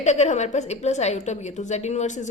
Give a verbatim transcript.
अगर हमारे पास ए plus iota भी है तो जेड इनवर्स इज